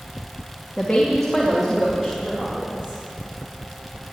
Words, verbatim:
The babies by those who go fishing for dogs.